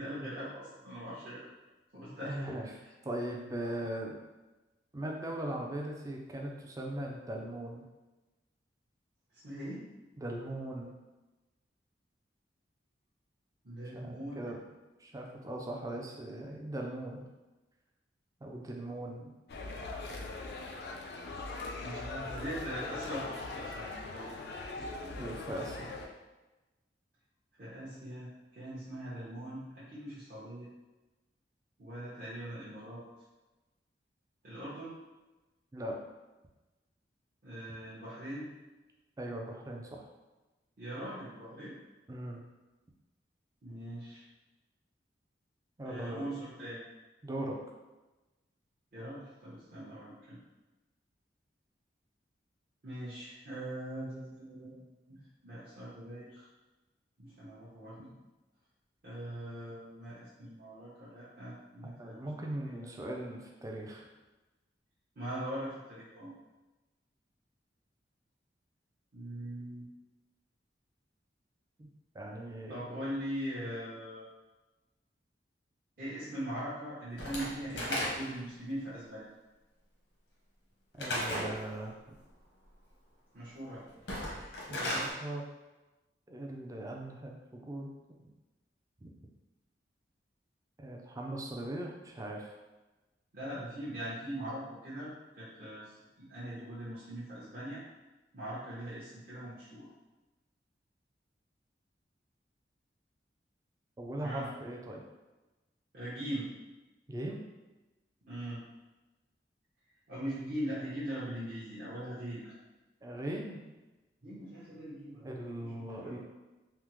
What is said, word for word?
قلبي خاب اصلا، انا ما اعرفش غيرها. فقلت احكي. ماشي طيب، آه، ما الدولة العربية التي كانت تسمى دلمون؟ اسمها ايه؟ دلمون. مش عارف دلمون. كده، مش عارف اه صح ولا لسه، يعني دلمون أو دلمون. دي في اسيا ولا في افريقيا؟ في آسيا. في اسيا كان اسمها دلمون، اكيد مش السعوديه، ولا تقريبا الامارات. الاردن. لا. آه، البحرين. أيوة البحرين صح. يا راجل البحرين. مم. ماشي. يلا آه، قول دورك. سؤال تاني. دورك. يا راجل طب استنى اقول لك أنا. ماشي آه، د- د- د- لا السؤال ده بايخ، مش هنعرفه برضه. آه، ما اسم المعركة؟ لا متى ممكن أشتري. سؤال في التاريخ. ما هدور لك في التاريخ اهو. مم، طب يعني. قول لي آه، ايه اسم المعركة اللي تم فيها إبادة كل المسلمين في أسبانيا؟ آه، مشهورة أوي. المعركة اللي أنهت وجود الحملة الصليبية، مش عارف. لا لا، ده في يعني في معركة كده كانت آه، أنهت وجود المسلمين في أسبانيا. معركة ليها اسم كده ومشهورة. أولها ها. حرف إيه طيب؟ آه، جيم. جيم. مم. أو مش بجيم، لا هي جيم ده لو بالإنجليزي، أولها غين. غين. جيم مش عارف صدقني، جيم ولا غين، مش ال... مش فاكر.